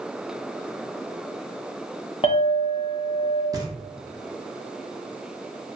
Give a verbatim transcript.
(no speech)